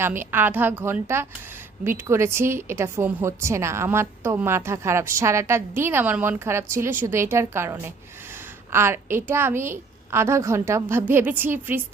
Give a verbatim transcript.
আমি আধা ঘন্টা বিট করেছি, এটা ফোম হচ্ছে না। আমার তো মাথা খারাপ, সারাটা দিন আমার মন খারাপ ছিল শুধু এটার কারণে। আর এটা আমি আধা ঘন্টা ভেবেছি ফ্রিজ